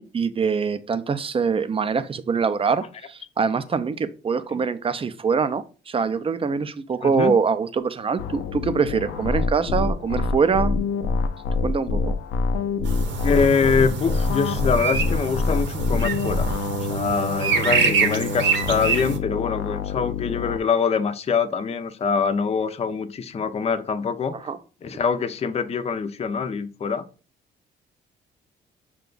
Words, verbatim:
y de tantas, eh, maneras que se pueden elaborar. Además, también que puedes comer en casa y fuera, ¿no? O sea, yo creo que también es un Ujú. poco a gusto personal. ¿Tú tú qué prefieres? ¿Comer en casa? ¿Comer fuera? Cuéntame un poco. Eh, puf, yo s la verdad es que me gusta mucho comer fuera. O sea, es verdad que comer en casa está bien, pero bueno, que es algo que yo creo que lo hago demasiado también, o sea, no salgo muchísimo a comer tampoco. Ajá. Es algo que siempre pillo con ilusión, ¿no? El ir fuera.